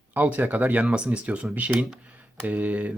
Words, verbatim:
altıya kadar yanmasını istiyorsunuz. Bir şeyin e,